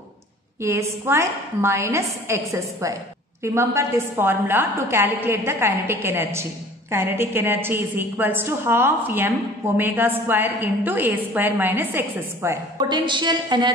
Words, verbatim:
A square minus x square. Remember this formula to calculate the kinetic energy. Kinetic energy is equals to half m omega square into a square minus x square. Potential energy